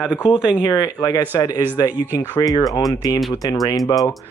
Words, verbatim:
Now the cool thing here, like I said, is that you can create your own themes within Rainbow.